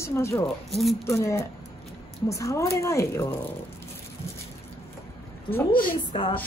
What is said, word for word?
しましょう。本当にもう触れないよ。どうですか？